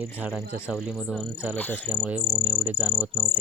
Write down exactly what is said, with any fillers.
झाडांच्या सावलीमधून चालत असल्यामुळे ऊन एवढे जाणवत नव्हते.